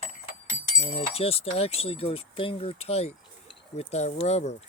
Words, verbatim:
And it just actually goes finger tight with that rubber.